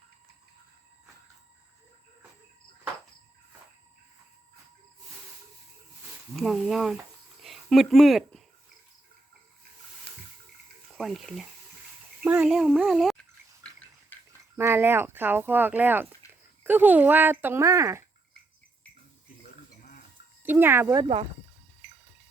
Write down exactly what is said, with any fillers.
มองนอนมืดมืดควันขึ้นแล้วมาแล้วมาแล้วมาแล้วเขาคอกแล้วคือหูว่าต้องมากินยาเบิร์ดบอก